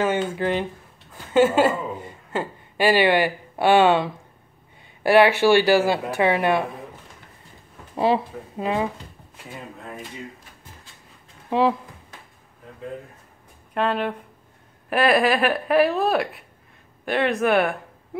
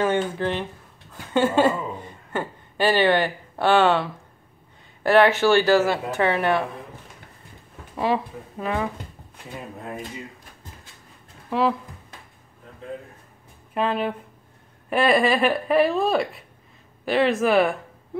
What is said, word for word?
It was green. Oh. Anyway, um, it actually doesn't turn out. Oh, no. Cam behind you. Oh. That better? Kind of. Hey, hey, hey, look. There's a